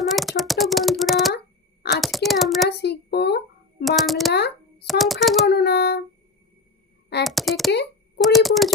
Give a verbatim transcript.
আমার ছোট্ট বন্ধুরা, আজকে আমরা শিখব বাংলা সংখ্যা গণনা এক থেকে কুড়ি পর্যন্ত।